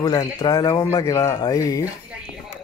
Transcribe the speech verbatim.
La entrada de la bomba que va ahí.